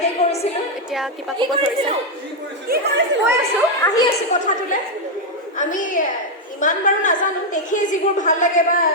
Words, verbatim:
কি কৰিছিলোঁ এতিয়া কিবা ক'ব ধৰিছে কৈ আছোঁ আহি আছোঁ কথাটোলৈ আমি ইমান বাৰু নাজানো দেখিয়ে যিবোৰ ভাল লাগে বা